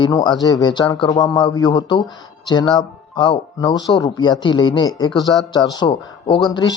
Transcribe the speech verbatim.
તેનું આજે વેચાણ કરવામાં આવ્યું હતું, જેના ભાવ નવસો રૂપિયાથી લઈને એક હજાર ચારસો ઓગણત્રીસ